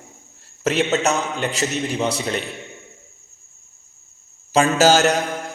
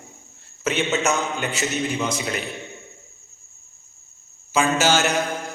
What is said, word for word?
പ്രിയപ്പെട്ട ലക്ഷദ്വീപ് നിവാസികളെ, പണ്ടാര